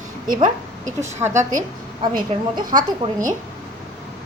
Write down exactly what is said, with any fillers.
এবার একটু সাদা তেল আমি এটার মধ্যে হাতে করে নিয়ে